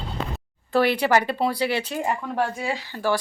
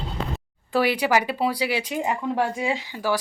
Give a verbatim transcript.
তো এই যে বাড়িতে পৌঁছে গেছি, এখন বাজে দশ